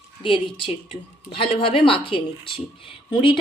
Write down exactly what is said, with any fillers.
দিয়ে দিচ্ছি, একটু ভালোভাবে মাখিয়ে নিচ্ছি। মুড়িটা